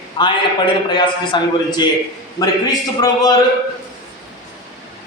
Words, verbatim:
ఆయన పడిన ప్రయాస సంఘం గురించి. మరి క్రీస్తు ప్రభువారు